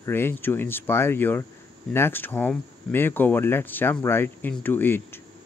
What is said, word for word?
range to inspire your next home makeover. Let's jump right into it.